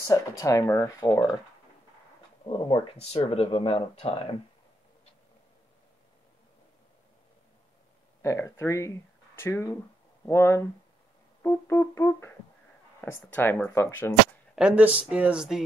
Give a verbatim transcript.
set the timer for a little more conservative amount of time. There, three, two, one, boop, boop, boop. That's the timer function. And this is the